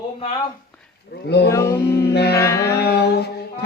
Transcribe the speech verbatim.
ลมหนาวลมหนาว